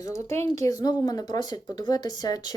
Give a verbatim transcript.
Золотенькі, знову мене просять подивитися, чи